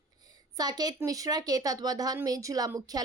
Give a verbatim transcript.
साकेत मिश्रा के तत्वाधान में जिला मुख्यालय